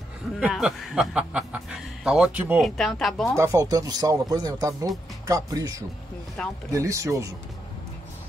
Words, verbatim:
Não. Tá ótimo. Então tá bom? Não tá faltando sal, uma coisa nenhuma, tá no capricho. Então pronto. Delicioso.